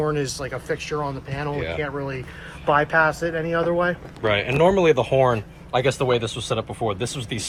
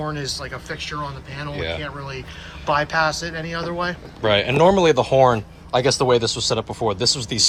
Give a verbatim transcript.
horn is like a fixture on the panel. Yeah. You can't really bypass it any other way. Right, and normally the horn, I guess the way this was set up before, this was the